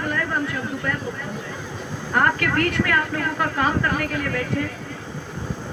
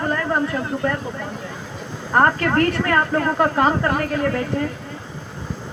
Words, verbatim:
Live हम शब्द दोपहर को पहुंच रहे हैं आपके बीच में, आप लोगों का काम करने के लिए बैठे हैं।